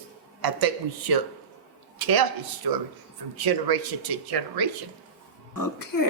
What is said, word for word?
I think we should tell his story from generation to generation. Okay.